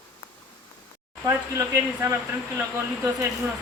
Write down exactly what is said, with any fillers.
પાંચ કિલો કેરી સામે ત્રણ કિલો ગોળ લીધો છે. ઝીણો